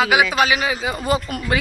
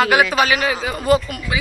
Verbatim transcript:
गलत वाले ने वो